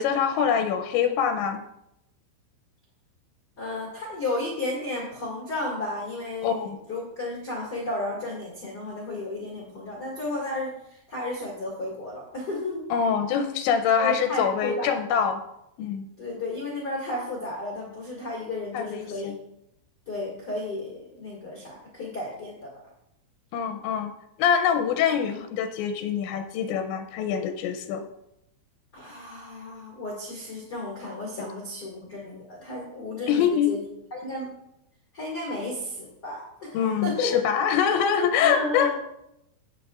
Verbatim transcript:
色它后来有黑化吗？嗯，它有一点点膨胀吧，因为你哦，如跟上黑道，然后挣点钱的话，它会有一点点膨胀，但最后他还是他还是选择回国了，哦，就选择还因为是走太复回正杂。道，嗯，对对，因为那边儿太复杂了，他不是他一个人太就是危险。可以，对，可以那个啥，可以改变的了。嗯嗯，那那吴镇宇的结局你还记得吗？他演的角色？啊，我其实让我看，我想不起吴镇宇了。他吴镇宇的结局，他应该他应该没死吧？嗯，是吧？嗯，